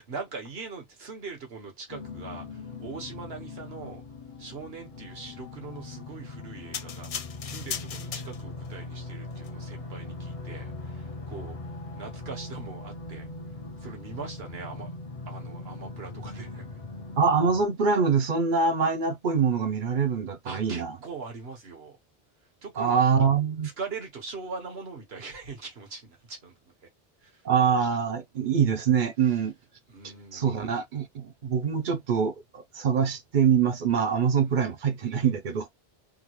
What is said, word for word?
なんか家の住んでるところの近くが大島渚の少年っていう白黒のすごい古い映画が住んでるところの近くを舞台にしてるっていうのを先輩に聞いて、こう懐かしさもあってそれ見ましたね。アマあのアマプラとかであ、アマゾンプライムでそんなマイナーっぽいものが見られるんだったらいいな。結構ありますよ。特に疲れると昭和なものみたいな気持ちになっちゃうので。ああ、いいですね。うん。うん、そうだな。僕もちょっと探してみます。まあ、アマゾンプライム入ってないんだけど。